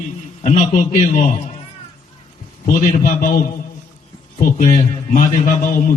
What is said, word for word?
อันนั้นก็เกี่ยวกับผู้ที่รับเอาพวกเกมาที่รับเอา